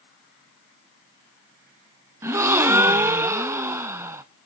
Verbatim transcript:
(no speech)